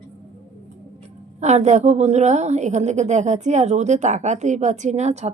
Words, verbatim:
আর দেখো বন্ধুরা, এখান থেকে দেখাচ্ছি, আর রোদে তাকাতেই পাচ্ছি না।